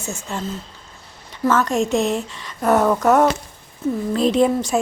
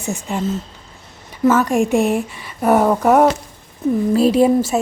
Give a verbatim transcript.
చేస్తాను. నాకైతే ఒక మీడియం సైజ్